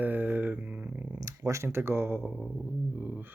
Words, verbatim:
właśnie tego